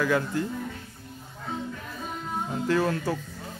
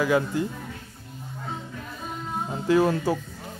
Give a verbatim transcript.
ganti. Nanti untuk